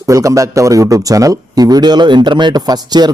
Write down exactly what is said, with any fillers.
Welcome back to our YouTube channel. ఈ వీడియోలో intermediate first year